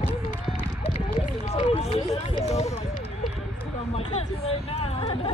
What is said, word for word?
I'm like, it's too late now.